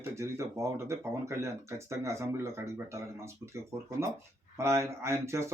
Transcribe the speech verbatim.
జరిగితే బాగుంటుంది. పవన్ కళ్యాణ్ ఖచ్చితంగా అసెంబ్లీలోకి అడుగు పెట్టాలని మనస్ఫూర్తిగా కోరుకుందాం. మరి ఆయన ఆయన చేస్తున్న